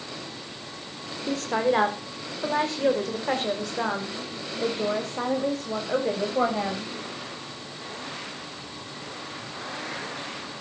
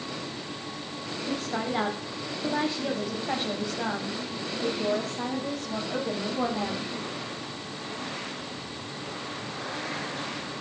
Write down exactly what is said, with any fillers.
He started out, but Ash yielded to the pressure of his gun. The door silently swung open before him.